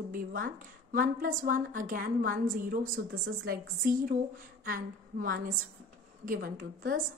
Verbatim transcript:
would be one. one plus one, again one, zero. So this is like zero and one is given to this.